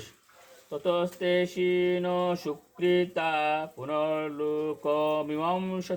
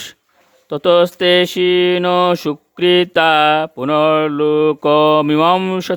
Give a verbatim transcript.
ততস্তে Shino সুকৃতা পুনর্লোকমিমং